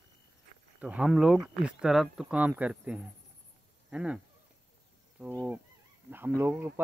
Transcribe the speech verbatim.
तो हम लोग इस तरह तो काम करते हैं, है ना। तो हम लोगों के पास